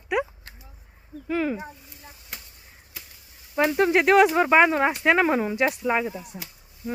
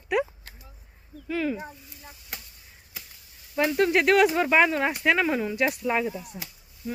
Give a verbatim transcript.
हम्म पण तुमचे दिवसभर बांधून असते ना म्हणून जास्त लागत असं.